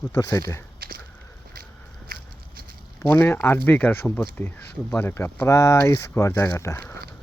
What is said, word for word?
উত্তর সাইডে পনে আট বিঘার সম্পত্তি সুপার একটা প্রায় স্কোয়ার জায়গাটা।